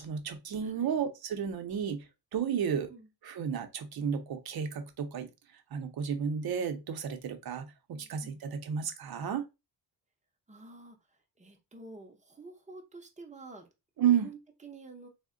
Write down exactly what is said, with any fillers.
その貯金をするのに、どういううん。風な貯金のこう計画とか、いあの、ご自分でどうされてるかお聞かせいうん。ただけますか？ああ、えっと、方法としては、基本うん。的にあの